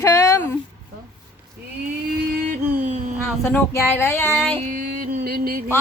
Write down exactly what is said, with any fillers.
เคิมกินอ้าวสนุกใหญ่แล้วยาย